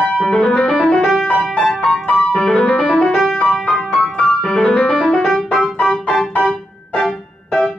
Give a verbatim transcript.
(no speech)